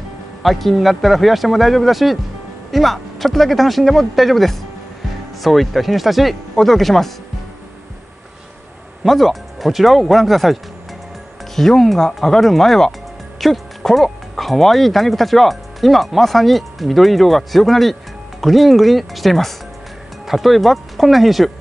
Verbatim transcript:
秋になったら増やしても大丈夫だし、今ちょっとだけ楽しんでも大丈夫です。そういった品種たちお届けします。まずはこちらをご覧ください。気温が上がる前はキュッコロかわいい多肉たちが今まさに緑色が強くなりグリングリンしています。例えばこんな品種、